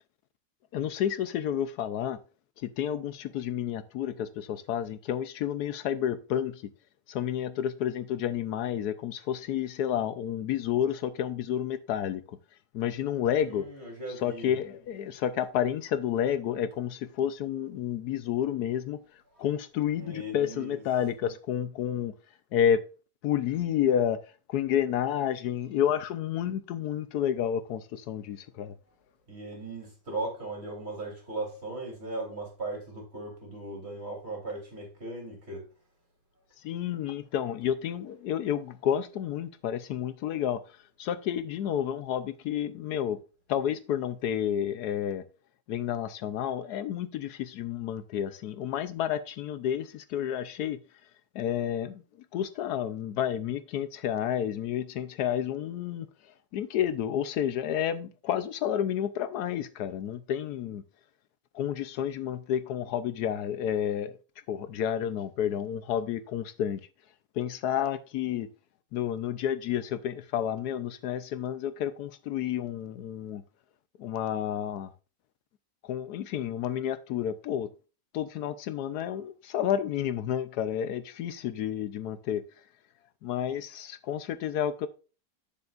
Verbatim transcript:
Eu não sei se você já ouviu falar que tem alguns tipos de miniatura que as pessoas fazem que é um estilo meio cyberpunk. São miniaturas, por exemplo, de animais. É como se fosse, sei lá, um besouro, só que é um besouro metálico. Imagina um Lego, Hum, eu já só vi. que, só que a aparência do Lego é como se fosse um, um besouro mesmo, construído de peças Isso. metálicas, com, com é, polia, com engrenagem. Eu acho muito, muito legal a construção disso, cara. E eles trocam ali algumas articulações, né? Algumas partes do corpo do, do animal por uma parte mecânica. Sim, então, e eu tenho, eu, eu gosto muito, parece muito legal. Só que, de novo, é um hobby que, meu, talvez por não ter é, venda nacional, é muito difícil de manter assim. O mais baratinho desses que eu já achei é, custa, vai, mil e quinhentos reais, mil e oitocentos reais um brinquedo. Ou seja, é quase um salário mínimo para mais, cara. Não tem condições de manter como hobby diário, é, tipo, diário não, perdão, um hobby constante. Pensar que no, no dia a dia, se eu pe- falar, meu, nos finais de semana eu quero construir um, um- uma, com, enfim, uma miniatura, pô, todo final de semana é um salário mínimo, né, cara? É, é difícil de, de manter, mas com certeza é algo que eu